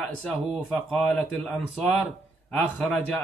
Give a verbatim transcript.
رأسه فقالت الأنصار أخرج